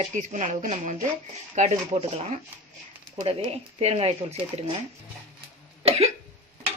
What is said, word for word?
Teaspoon அளவுக்கு நம்ம வந்து கடுகு போட்டுக்கலாம். கூடவே பெருங்காயத்தூள் சேர்த்துடுங்க.